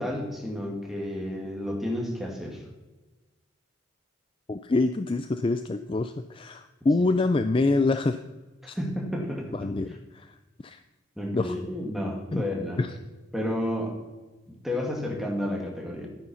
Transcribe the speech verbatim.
tal, sino que lo tienes que hacer. Ok, tú tienes que hacer esta cosa. Sí. Una memela. Bandera. Ok, No. no, todavía no. Pero te vas acercando a la categoría.